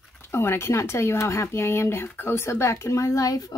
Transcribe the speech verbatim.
Oh, and I cannot tell you how happy I am to have Kosa back in my life.